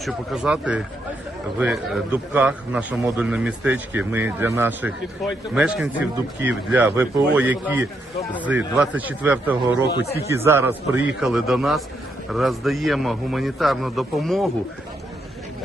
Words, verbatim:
Хочу показати в Дубках, в нашому модульному містечці, ми для наших мешканців Дубків, для ВПО, які з двадцять четвертого року тільки зараз приїхали до нас, роздаємо гуманітарну допомогу.